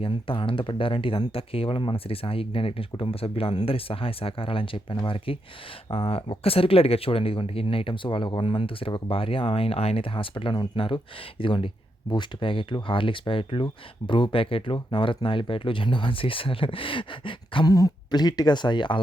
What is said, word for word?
ఎంత ఆనందపడ్డారంటే ఇదంతా కేవలం మన శ్రీ సాయి జ్ఞాన యజ్ఞ కుటుంబ సభ్యులు అందరి సహాయ సహకారాలని చెప్పాను వారికి. ఒక్క సరుకులు అడిగారు చూడండి, ఇదిగోండి ఇన్ని ఐటమ్స్. వాళ్ళు ఒక వన్ మంత్ సరే ఒక భార్య, ఆయన ఆయన అయితే హాస్పిటల్లోనే ఉంటున్నారు. ఇదిగోండి బూస్ట్ ప్యాకెట్లు, హార్లిక్స్ ప్యాకెట్లు, బ్రూ ప్యాకెట్లు, నవరత్న ఆయిల్ ప్యాకెట్లు, జెండు బామ్ సీసాలు, కంప్లీట్గా సాయి